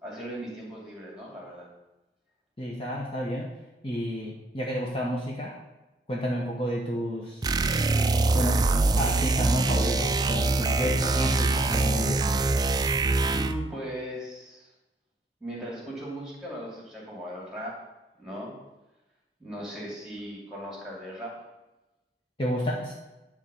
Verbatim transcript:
hacerlo en mis tiempos libres, ¿no? La verdad. Sí, está, está bien. Y ya que te gusta la música, cuéntame un poco de tus, bueno, artistas, ¿no? Favoritos. Tus, tus bands, ¿no? Tus canciones. Mm, pues mientras escucho música me gusta escuchar como el rap, ¿no? No sé si conozcas de rap. ¿Te gusta?